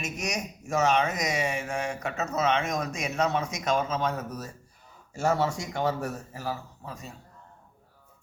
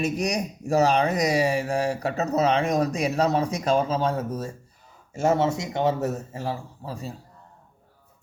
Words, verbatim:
இன்றைக்கி இதோட அழகு, இந்த கட்டடத்தோட அழகு வந்து எல்லா மனசையும் கவர்ந்த மாதிரி இருந்தது. எல்லா மனசையும் கவர்ந்தது, எல்லா மனசையும்.